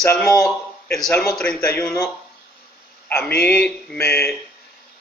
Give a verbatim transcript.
Salmo, el Salmo treinta y uno a mí me,